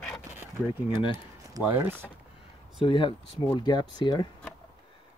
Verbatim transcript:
breaking any wires. So you have small gaps here,